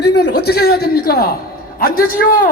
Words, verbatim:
우리는 어떻게 해야 됩니까? 안 되지요.